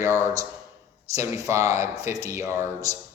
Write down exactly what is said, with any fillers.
yards, seventy-five, fifty yards,